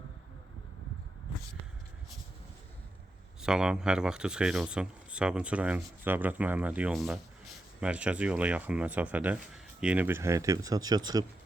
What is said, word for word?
Salam, hər vaxtınız xeyir olsun. Sabunçu rayon Zabrat Məhəmmədi yolunda mərkəzi yola yaxın məsafədə yeni bir həyət evi satışa çıxıb.